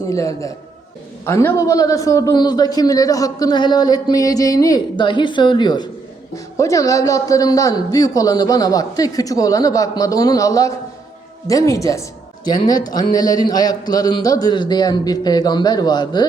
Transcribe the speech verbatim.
ileride. Anne babalara sorduğumuzda kimileri hakkını helal etmeyeceğini dahi söylüyor. Hocam evlatlarımdan büyük olanı bana baktı, küçük olanı bakmadı. Onun Allah demeyeceğiz. Cennet annelerin ayaklarındadır diyen bir peygamber vardı.